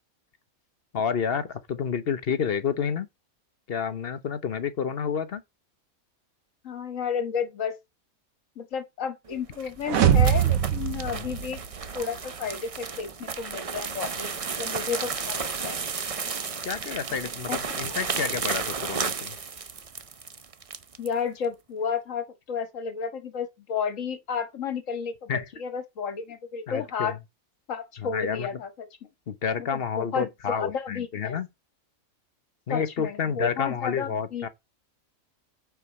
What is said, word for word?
और यार अब तो तुम बिल्कुल ठीक रहे हो तो ही ना। क्या मैंने सुना तुम्हें भी कोरोना हुआ था। हाँ यार रंगत, बस मतलब अब इम्प्रूवमेंट है, लेकिन अभी भी थोड़ा सा साइड इफेक्ट देखने को मिल रहे हैं बॉडी में, तो मुझे तो बहुत अच्छा है। क्या क्या साइड मतलब इम्पैक्ट क्या क्या पड़ा था कोरोना से। यार जब हुआ था तब तो ऐसा लग रहा था कि बस बॉडी, आत्मा निकलने को बची है, बस बॉडी ने भी बिल्कुल अच्छा। हाथ साथ हाँ छोड़ यार दिया मतलब था सच में। डर का मतलब माहौल तो बहुत था उस ज्यादा टाइम पे है ना। वीकनेस। नहीं, एक सच तो उस में टाइम डर का बहुत माहौल भी ज्यादा बहुत था। वीक।